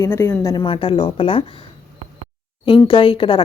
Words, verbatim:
Greenery ఉందన్నమాట లోపల. ఇంకా ఇక్కడ